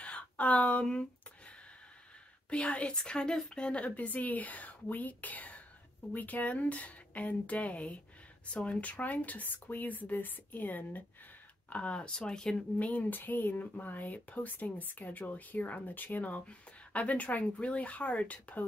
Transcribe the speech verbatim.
Um, but yeah, it's kind of been a busy week, weekend, and day, so I'm trying to squeeze this in uh, so I can maintain my posting schedule here on the channel. I've been trying really hard to post